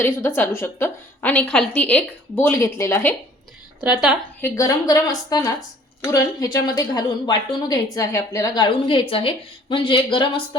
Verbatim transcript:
तरी सुद्धा चालू शकतं आणि खालती एक बोल घेतलेला आहे। तर आता हे गरम गरम असतानाच पुरण ह्याच्यामध्ये घालून वाटून घ्यायचं आहे, आपल्याला गाळून घ्यायचं आहे, म्हणजे गरम असताना